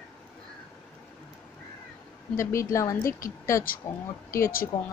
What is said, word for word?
இந்த பீட்லாம் வந்து கிட்ட வச்சுக்கோங்க, ஒட்டி வச்சுக்கோங்க.